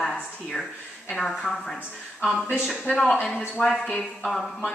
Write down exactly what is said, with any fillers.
last here in our conference. Um, Bishop Piddle and his wife gave um, money